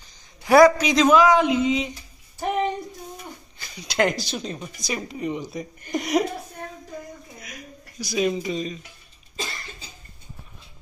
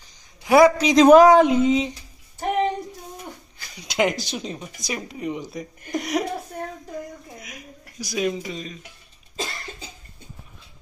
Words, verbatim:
Happy Diwali. Thank you. Thank you नहीं बोलते, same to you बोलते। Same to you. Same to you.